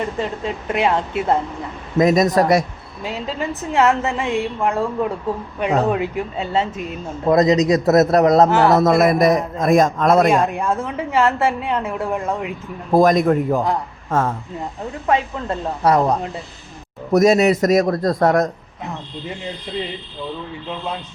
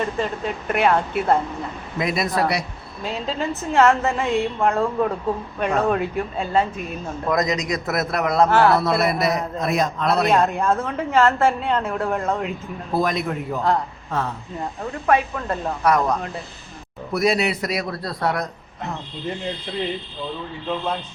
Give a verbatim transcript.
എടുത്തെടുത്ത് ഇത്രയും ആക്കിയതാണ് ഞാൻ. മെയിൻ്റനൻസ് ഒക്കെ മെയിൻ്റനൻസ് ഞാൻ തന്നെ ചെയ്യും. വളവും കൊടുക്കും, വെള്ളം ഒഴിക്കും, എല്ലാം ചെയ്യുന്നുണ്ട്. ഓരോ ചെടിക്ക് ഇത്ര എത്ര വെള്ളം വേണമെന്നുള്ളതിന്റെ അറിയാം, അറിയാം. അതുകൊണ്ട് ഞാൻ തന്നെയാണ് ഇവിടെ വെള്ളം ഒഴിക്കുന്നത്. പൂവാലിക്ക് ഒഴിക്കുമോ? ഒരു പൈപ്പ് ഉണ്ടല്ലോ. അതുകൊണ്ട് പുതിയ നഴ്സറിയെ കുറിച്ച് സാറ് പുതിയ നഴ്സറി ഒരു ഇൻഡോർ പ്ലാന്റ്സ്